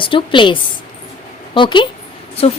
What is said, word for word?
to place. Okay, so